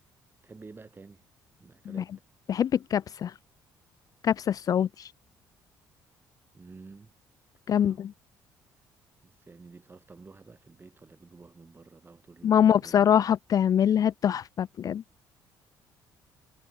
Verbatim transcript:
تحب ايه بقى تاني من اكلات؟ بحب بحب الكبسة، كبسة السعودي مم. جامدة. بس يعني دي بتعرف تعملوها بقى في البيت ولا بتجيبوها من بره بقى وتقولي ماما المكونات؟ بصراحة بتعملها تحفة بجد.